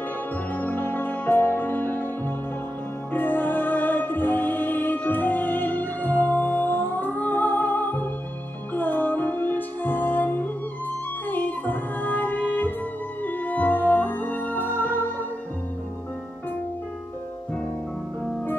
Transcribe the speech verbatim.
(no speech)